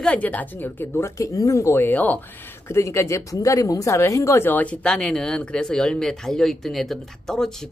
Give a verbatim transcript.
가 이제 나중에 이렇게 노랗게 익는 거예요. 그러니까 이제 분갈이 몸살을 한 거죠. 뒷단에는. 그래서 열매 달려있던 애들은 다 떨어지고